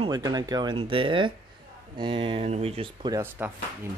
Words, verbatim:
We're gonna go in there and we just put our stuff in.